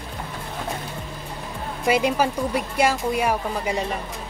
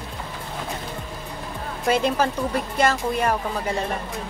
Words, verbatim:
Pwedeng pantubig yan, kuya. Huwag kang mag-alala.